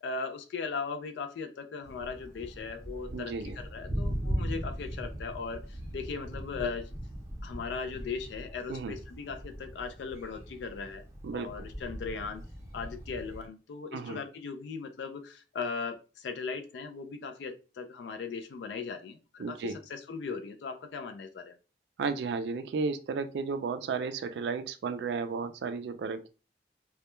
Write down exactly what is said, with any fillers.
अ, उसके अलावा भी काफ़ी हद तक हमारा जो देश है वो जी, तरक्की जी। कर रहा है, तो वो मुझे काफ़ी अच्छा लगता है और देखिए मतलब अ, हमारा जो देश है हुँ, एरोस्पेस हुँ। में भी काफ़ी हद तक आजकल बढ़ोतरी कर रहा है और बिल्कुल। चंद्रयान, आदित्य एल वन तो हुँ, इस हुँ। प्रकार की जो भी मतलब अ, सैटेलाइट्स हैं वो भी काफ़ी हद तक हमारे देश में बनाई जा रही हैं और काफ़ी जी। सक्सेसफुल भी हो रही हैं। तो आपका क्या मानना है इस बारे में? हाँ जी, हाँ जी। देखिए इस तरह के जो बहुत सारे सैटेलाइट्स बन रहे हैं, बहुत सारी जो तरक्की